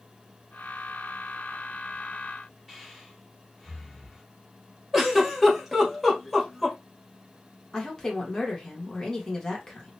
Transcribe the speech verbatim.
I hope they won't murder him or anything of that kind.